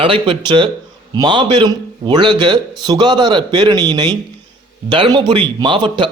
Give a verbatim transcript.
நடைபெற்ற மாபெரும் உலக சுகாதார பேரணியினை தருமபுரி மாவட்ட